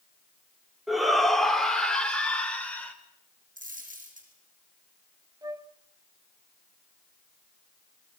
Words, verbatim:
(no speech)